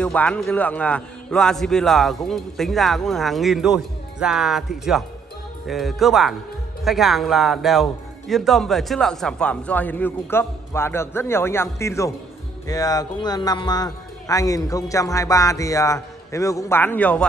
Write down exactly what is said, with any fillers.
Bán cái lượng loa gi bê lờ cũng tính ra cũng hàng nghìn đôi ra thị trường. Thì cơ bản khách hàng là đều yên tâm về chất lượng sản phẩm do Hiền Mưu cung cấp và được rất nhiều anh em tin dùng. Thì cũng năm hai nghìn không trăm hai mươi ba thì Hiền Mưu cũng bán nhiều vậy.